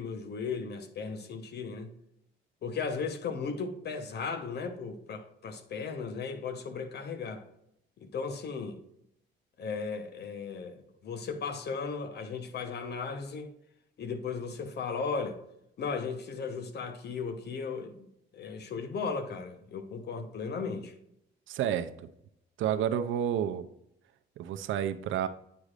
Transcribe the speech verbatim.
meu joelho, minhas pernas sentirem, né? Porque às vezes fica muito pesado, né, para as pernas, né, e pode sobrecarregar. Então, assim, é, é, você passando, a gente faz a análise e depois você fala, olha, não, a gente precisa ajustar aqui ou aqui, eu, é show de bola, cara. Eu concordo plenamente. Certo. Então agora eu vou, eu vou sair para